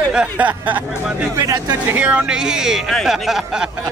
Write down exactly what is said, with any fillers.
You better not touch your hair on their head. Hey, nigga.